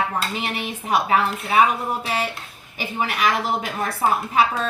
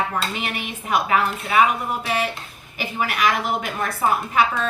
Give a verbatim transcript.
More mayonnaise to help balance it out a little bit. If you want to add a little bit more salt and pepper,